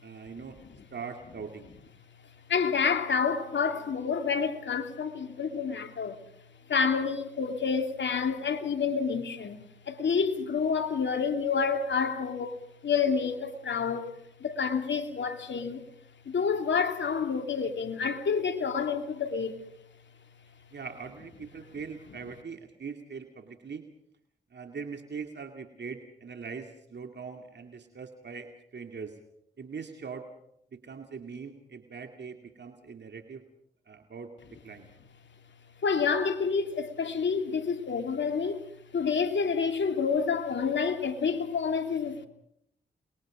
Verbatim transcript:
uh, you know starts doubting. And that doubt hurts more when it comes from people who matter: family, coaches, fans, and even the nation. Athletes grow up hearing you are our hope, you'll make us proud, the country is watching. Those words sound motivating until they turn into the weight. Yeah, ordinary people fail privately, athletes fail publicly. Uh, their mistakes are replayed, analyzed, slowed down, and discussed by strangers. A missed shot becomes a meme, a bad day becomes a narrative uh, about decline. For young athletes, especially, this is overwhelming. Today's generation grows up online, every performance is